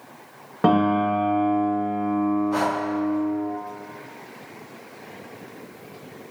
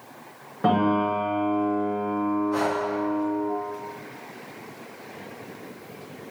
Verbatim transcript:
(no speech)